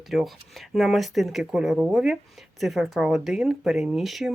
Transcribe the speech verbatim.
трьох. Намистинки кольорові, циферка один, переміщуємо.